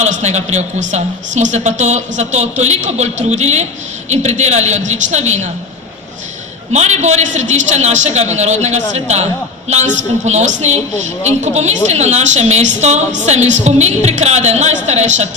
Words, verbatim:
žalostnega priokusa. Smo se pa to, zato toliko bolj trudili in pridelali odlična vina. Maribor je središče našega vinorodnega sveta. Nanj smo ponosni in ko pomislim na naše mesto, se mi v spomin prikrade najstarejša